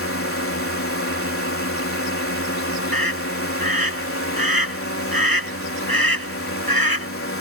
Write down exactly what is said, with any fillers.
(no speech)